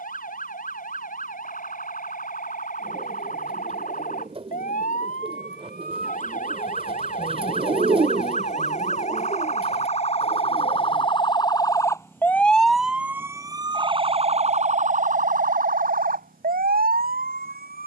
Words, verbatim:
(no speech)